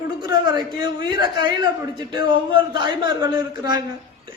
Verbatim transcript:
கொடுக்குற வரைக்கும் உயிரை கையில பிடிச்சிட்டு ஒவ்வொரு தாய்மார்களும் இருக்கிறாங்க.